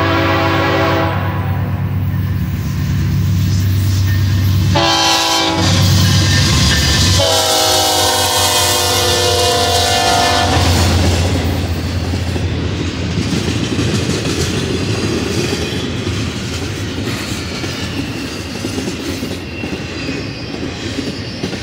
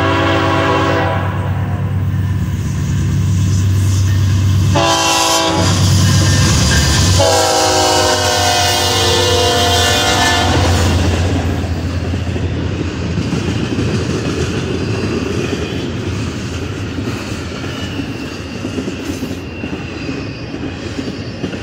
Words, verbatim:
(no speech)